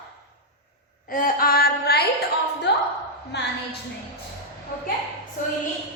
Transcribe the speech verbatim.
uh, are right of the management. Okay, so ಇಲ್ಲಿ